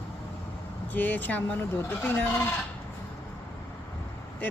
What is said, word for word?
ਜੇ ਸ਼ਾਮਾਂ ਨੂੰ ਦੁੱਧ ਪੀਣਾ ਵਾ